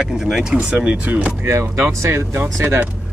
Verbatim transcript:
Back into nineteen seventy-two. Yeah, don't say don't say that.